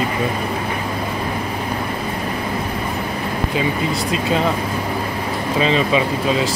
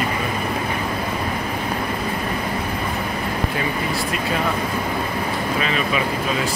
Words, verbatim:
Tempistica, treno è partito alle